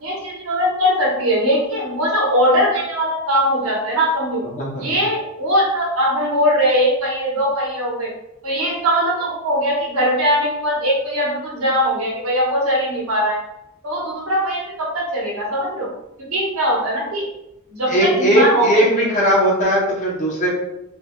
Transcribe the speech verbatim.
ये चीज भी गवर्नमेंट कर सकती है, लेकिन वो जो ऑर्डर देने वाला काम हो जाता है ना कंपनी को, ये वो जो आप हम बोल रहे हैं एक पहिए दो पहिए हो गए, तो ये इसका मतलब तो वो हो गया कि घर पे आने के बाद एक पहिया बिल्कुल जमा हो गया कि भैया वो चल ही नहीं पा रहा है, तो वो दूसरा पहिया फिर कब तक चलेगा, समझ लो, क्योंकि क्या होता है ना कि जब एक तक एक इंसान ऑफिस। एक भी खराब होता है तो फिर दूसरे